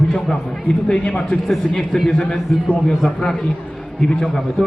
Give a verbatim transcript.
Wyciągamy. I tutaj nie ma czy chce, czy nie chce, bierzemy, krótko mówiąc, za fraki i wyciągamy. To